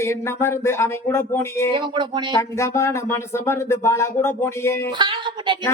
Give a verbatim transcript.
என்ன மருந்து அவன் கூட போனியே, தங்கமான மனச மருந்து பாலா கூட போனியே.